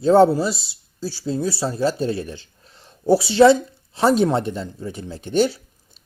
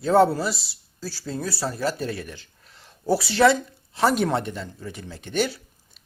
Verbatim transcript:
Cevabımız üç bin yüz santigrat derecedir. Oksijen hangi maddeden üretilmektedir?